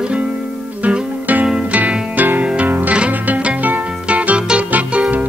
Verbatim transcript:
(no speech)